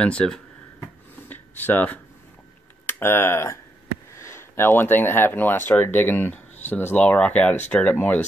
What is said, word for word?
expensive stuff. Uh, now one thing that happened when I started digging some of this lava rock out, it stirred up more of the